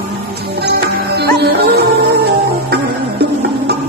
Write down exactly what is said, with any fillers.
(no speech)